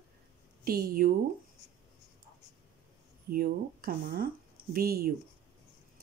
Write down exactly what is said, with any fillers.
Tu, U, comma, Vu.